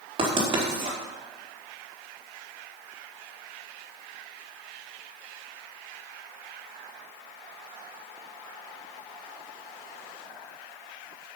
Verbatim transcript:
(no speech)